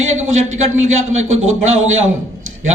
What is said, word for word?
कि मुझे टिकट मिल गया तो मैं कोई बहुत बड़ा हो गया हूँ।